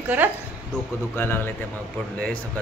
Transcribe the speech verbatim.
करत डोकं दुखायला लागले त्यामुळे पडलोय. सकाळ